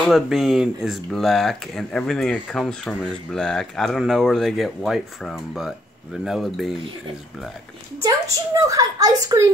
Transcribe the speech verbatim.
Vanilla bean is black, and everything it comes from is black. I don't know where they get white from, but vanilla bean is black. Don't you know how ice cream